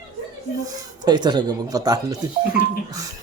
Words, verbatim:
Ay talaga magpatalo din.